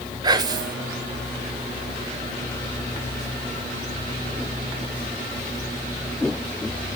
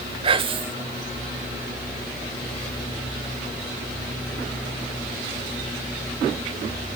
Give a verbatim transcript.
F.